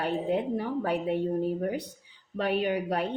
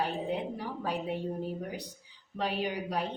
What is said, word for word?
guided, no, by the universe, by your guide.